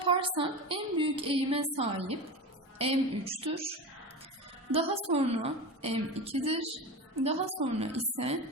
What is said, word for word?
yaparsak en büyük eğime sahip M üç'tür. Daha sonra M iki'dir. Daha sonra ise